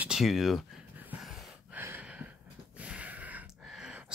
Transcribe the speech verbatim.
to